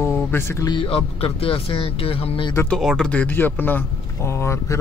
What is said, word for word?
तो बेसिकली अब करते ऐसे हैं कि हमने इधर तो ऑर्डर दे दिया अपना, और फिर